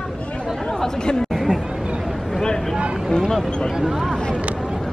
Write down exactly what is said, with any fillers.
봐주겠네.